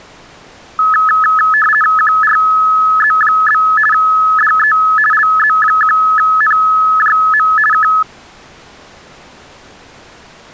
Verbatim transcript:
(no speech)